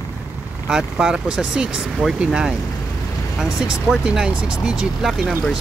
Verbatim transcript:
At para po sa six forty-nine. Ang six forty-nine, six digit lucky numbers